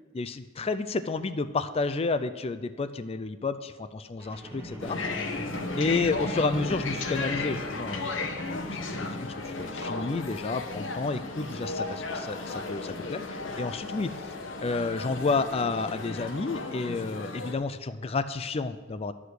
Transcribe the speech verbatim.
Il y a eu aussi très vite cette envie de partager avec, heu, des potes qui aimaient le hip-hop, qui font attention aux instrus et cetera et au fur et à mesure, je me suis canalisé. Je dis: «Non, heu, ça c'est des trucs que tu fais, finis déjà, prends le temps, écoute déjà si ça passe ça ça te ça te plaît» et ensuite oui, heu, j'envoie à à des amis et heu, évidemment, c'est toujours gratifiant d'avoir